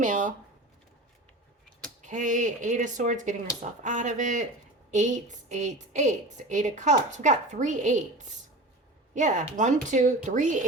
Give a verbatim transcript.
Mail. Okay, Eight of Swords, getting yourself out of it. Eights, eights, eights. Eight of Cups. We got three eights. Yeah, one, two, three, eight.